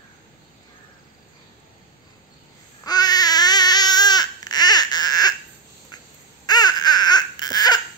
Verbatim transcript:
(no speech)